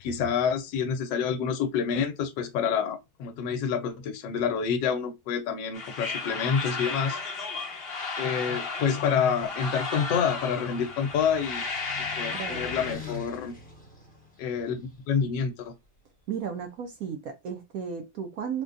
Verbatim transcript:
Quizás si es necesario algunos suplementos, pues para, la, como tú me dices, la protección de la rodilla, uno puede también comprar suplementos y demás, eh, pues para entrar con toda, para rendir con toda y, y poder tener la mejor, eh, el rendimiento. Mira, una cosita, este, tú cuando